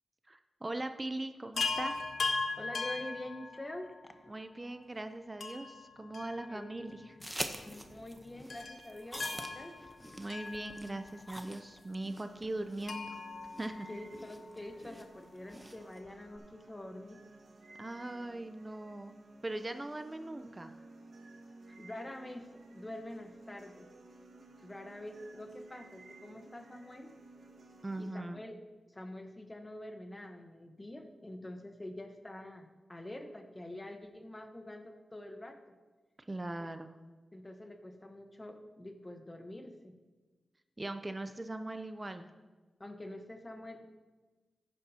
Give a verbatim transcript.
Hola Pili, ¿cómo está? Hola Glory, ¿bien y usted? Muy bien, gracias a Dios. ¿Cómo va la Qué familia? dicha. Muy bien, gracias a Dios. ¿Y usted? Muy bien, gracias a Dios. Mi hijo aquí durmiendo. Qué dicha, qué dichosa, porque vieras que Mariana no quiso dormir. Ay, no. Pero ya no duerme nunca. Rara vez duerme en las tardes. Rara vez. Lo que pasa es que como está Samuel, y Ujú. Samuel, Samuel sí ya no duerme nada en el día, entonces ella está alerta que hay alguien más jugando todo el rato. Claro. Entonces le cuesta mucho di- pues dormirse. Y aunque no esté Samuel igual. Aunque no esté Samuel.